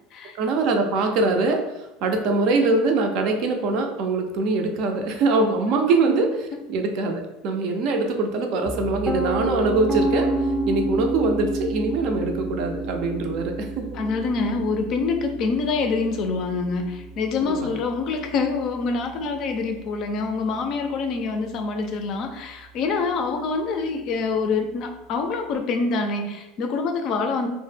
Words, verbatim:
கணவர் அத பார்க்குறாரு. அடுத்த முறையிலிருந்து நான் கடைக்குன்னு போனா, அவங்களுக்கு துணி எடுக்காத. அவங்க அம்மாக்கே வந்து எடுக்காத. நம்ம என்ன எடுத்து குடுத்தாலும் கொற சொல்லுவாங்க. இத நானும் அனுபவிச்சிருக்கேன். இன்னைக்கு உனக்கும் வந்துடுச்சு. இனிமே நம்ம எடுக்கக்கூடாது அப்டின்ருவாரு. அதாவதுங்க ஒரு பெண்ணுக்கு பெண்ணு தான் எதிரின்னு சொல்லுவாங்கங்க. நிஜமா கண்டிப்பா. சொல்றேன். உங்களுக்கு உங்க நாத்தனார் தான் எதிரி போலங்க. உங்க மாமியார் கூட நீங்க வந்து சமாளிச்சிரலாம். ஏன்னா, அவங்க வந்து எ ஒரு ந அவங்களும் ஒரு பெண் தானே! இந்த குடும்பத்துக்கு வாழ வந்